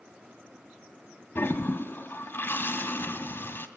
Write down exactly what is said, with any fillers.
(no speech)